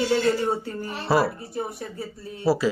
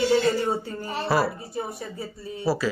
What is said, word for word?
गेली होती मी, माडगीची औषध घेतली. ओके.